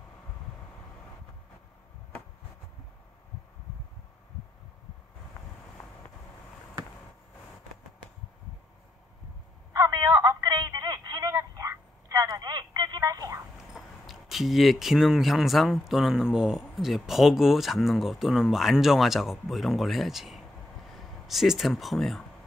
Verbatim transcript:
기기의 기능 향상 또는 뭐 이제 버그 잡는 거 또는 뭐 안정화 작업 뭐 이런 걸 해야지. 시스템 펌웨어.